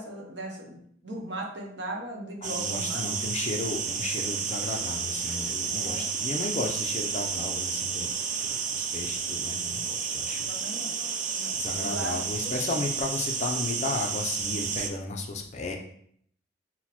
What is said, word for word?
dessa, do mato dentro d'água, de igual. Ah, não gosto não, tem um cheiro, um cheiro desagradável, assim, eu não gosto. Minha mãe gosta do cheiro das algas, assim, do, dos peixes e tudo, mas eu não gosto, eu acho desagradável. Especialmente pra você estar no meio da água, assim, ele pegando nas suas pés.